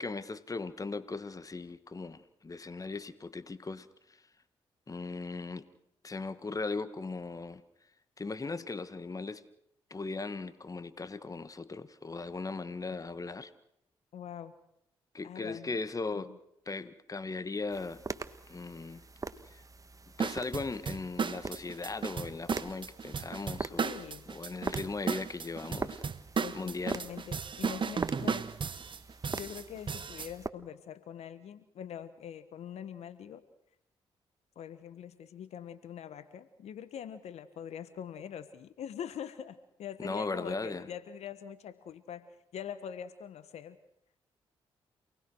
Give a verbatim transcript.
que me estás preguntando cosas así como de escenarios hipotéticos, mm, se me ocurre algo como, ¿te imaginas que los animales pudieran comunicarse con nosotros o de alguna manera hablar? Wow. ¿Qué- ¿Crees Ala. que eso pe- cambiaría mm, pues algo en, en la sociedad o en la forma en que pensamos Sí, o, o en el ritmo de vida que llevamos mundial? definitivamente. Imagínate, yo creo que si pudieras conversar con alguien, bueno, eh, con un animal, digo, por ejemplo, específicamente una vaca, yo creo que ya no te la podrías comer, ¿o sí? Ya No, sería como ¿verdad? que Ya. ya tendrías mucha culpa, ya la podrías conocer.